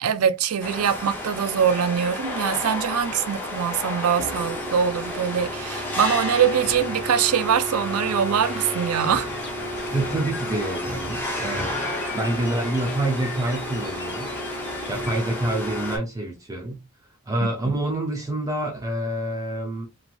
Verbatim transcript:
Evet, çeviri yapmakta da zorlanıyorum. Yani sence hangisini kullansam daha sağlıklı olur? Böyle bana önerebileceğin birkaç şey varsa onları yollar mısın ya? Ve tabii ki de yollarım. Ee, ben genelde yapay zekayı kullanıyorum. Yapay zeka üzerinden çevirtiyorum. Ee, Hı ama hı. onun dışında